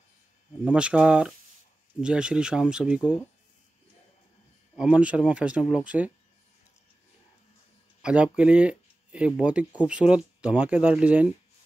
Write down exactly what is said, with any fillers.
नमस्कार, जय श्री श्याम सभी को। अमन शर्मा फैशन ब्लॉग से आज आपके लिए एक बहुत ही खूबसूरत धमाकेदार डिज़ाइन